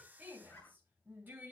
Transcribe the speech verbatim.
Penis. Do you